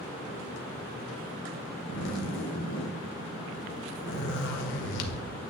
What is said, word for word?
(no speech)